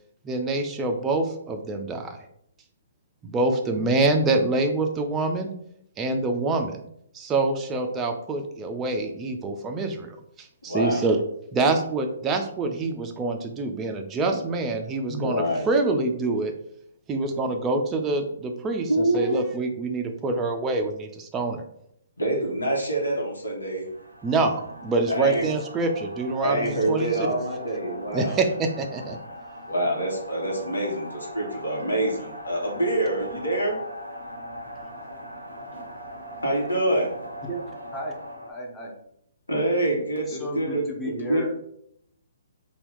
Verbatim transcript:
then they shall both of them die. Both the man that lay with the woman and the woman, so shalt thou put away evil from Israel. See, wow. So that's what that's what he was going to do. Being a just man, he was going right. to privily do it. He was going to go to the, the priest and say, look, we, we need to put her away. We need to stone her. They do not share that on Sunday. No, but it's right there in Scripture, Deuteronomy twenty-six. Wow. Wow, that's uh, that's amazing. The Scriptures are amazing. Uh, Abir, you there? How you doing? Yeah. Hi, hi, hi. Hey, good, so good, good to be here.